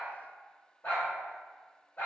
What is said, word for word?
(no speech)